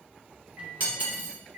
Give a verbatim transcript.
(no speech)